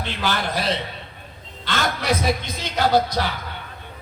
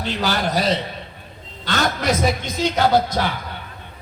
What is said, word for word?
परिवार है, आप में से किसी का बच्चा